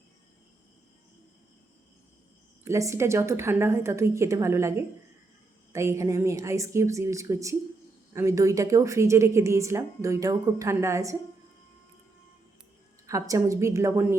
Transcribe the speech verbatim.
লস্যিটা যত ঠান্ডা হয় ততই খেতে ভালো লাগে, তাই এখানে আমি আইস কিউবস ইউজ করছি। আমি দইটাকেও ফ্রিজে রেখে দিয়েছিলাম, দইটাও খুব ঠান্ডা আছে। হাফ চামচ বিট লবণ নিয়ে